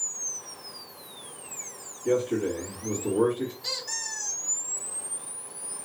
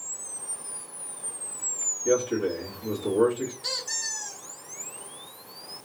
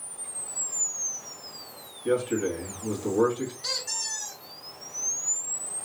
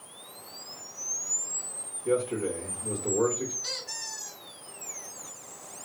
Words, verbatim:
Yesterday was the worst experience.